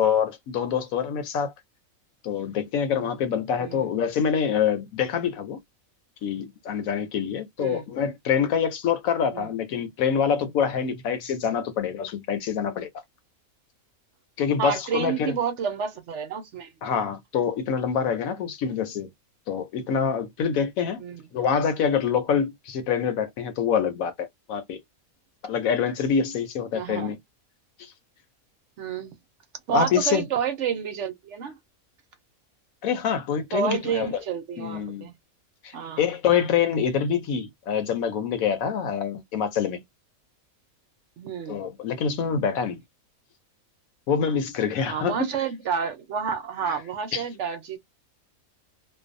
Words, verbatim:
और दो दोस्त और हैं मेरे साथ, तो देखते हैं अगर वहाँ पे बनता है तो। वैसे मैंने अ, देखा भी था वो कि आने जाने के लिए, तो हम्म। मैं ट्रेन का ही एक्सप्लोर कर रहा था, लेकिन ट्रेन वाला तो पूरा है नहीं, फ्लाइट से जाना तो पड़ेगा, उसमें फ्लाइट से जाना पड़ेगा, क्योंकि हाँ बस को मैं ट्रेन की फिर बहुत लंबा सफर है ना उसमें। हाँ तो इतना लंबा रहेगा ना, तो उसकी वजह से तो इतना फिर देखते हैं। हम्म। वहां जाके अगर लोकल किसी ट्रेन में बैठते हैं तो वो अलग बात है, वहाँ पे अलग एडवेंचर भी सही से होता है ट्रेन हाँ में। हम्म वहाँ आप तो इससे कहीं टॉय ट्रेन भी चलती है ना, अरे हाँ टॉय ट्रेन भी टॉय तो है ट्रेन भी उधर। चलती है वहाँ हम्म, पे। हाँ एक टॉय ट्रेन इधर भी थी अ, जब मैं घूमने गया था अ, हिमाचल में, हम्म तो लेकिन उसमें मैं बैठा नहीं, वो मैं मिस कर हाँ गया। वहाँ शायद दार वहाँ हाँ वहाँ शायद दार्जिलिंग